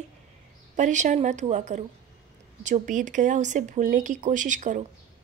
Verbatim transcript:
परेशान मत हुआ करो। जो बीत गया उसे भूलने की कोशिश करो।